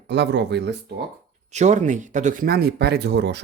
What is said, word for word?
лавровий листок, чорний та духмяний перець горошок.